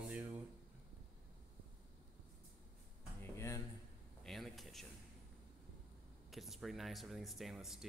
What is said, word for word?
new. Again, and the kitchen. Kitchen's pretty nice. Everything's stainless steel.